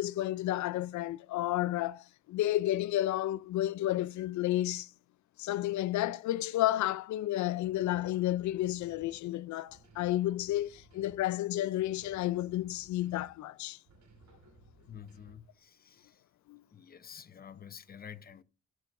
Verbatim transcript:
is going to the other friend, or uh, they're getting along going to a different place, something like that, which were happening uh, in the la- in the previous generation, but not, I would say, in the present generation I wouldn't see that much. Hmm. Yes, you're obviously right. And